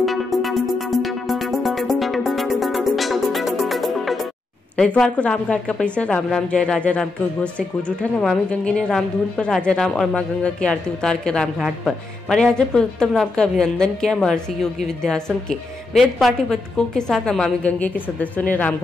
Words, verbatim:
रविवार को रामघाट का परिसर राम राम जय राजा राम के उद्घोष से गूंज उठा। नमामि गंगे ने रामधुन पर राजा राम और मां गंगा की आरती उतार के रामघाट पर महाराजा पुरुषोत्तम राम का अभिनंदन किया। महर्षि योगी विद्याश्रम के वेद पाठी बतकों के साथ नमामि गंगे के सदस्यों ने रामघाट